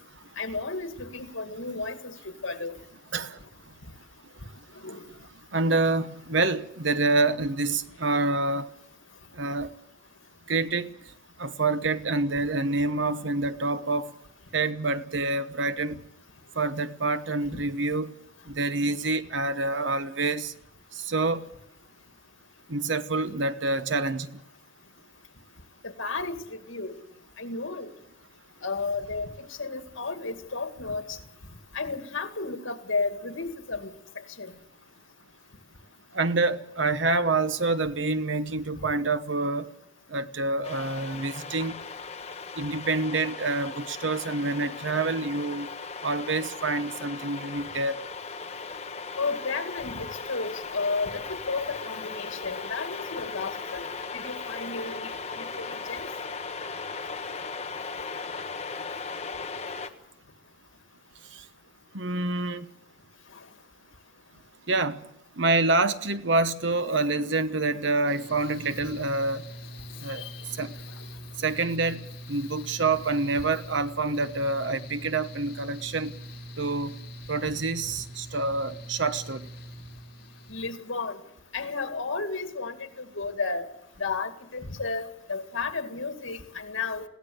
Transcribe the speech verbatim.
I'm always looking for new voices to follow. And uh, well, there uh, this uh, uh, critic uh, forget and the uh, name of in the top of head, but they written for that part and review. They're easy are uh, always so insightful that uh, challenging. The Paris Review, I know it. Uh, their fiction is always top notch. I will have to look up their criticism section. And uh, I have also the been making to point of uh, at uh, uh, visiting independent uh, bookstores, and when I travel you always find something unique there. Oh, travel and bookstores, uh, that's a perfect combination. Where was your last trip? Did you find any literary gems? Hmm. Yeah, my last trip was to uh, listen to that. Uh, I found a little uh, uh, se- seconded bookshop and never album that uh, I picked up in collection to Prodigy's sto- short story. Lisbon. I have always wanted to go there. The architecture, the fado music, and now